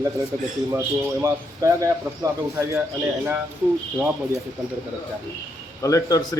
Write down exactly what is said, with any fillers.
Collector કચેરીમાં તો એમાં કયા કયા પ્રશ્નો આપણે ઉઠાવ્યા અને એના શું જવાબ મળ્યા છે તંત્ર તરફથી? કલેક્ટર શ્રી